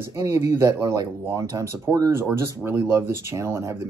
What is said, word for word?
Any of you that are like longtime supporters or just really love this channel and have the